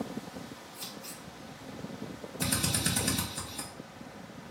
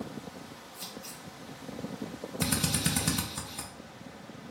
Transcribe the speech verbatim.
(no speech)